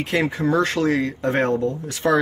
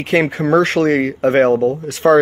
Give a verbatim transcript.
became commercially available as far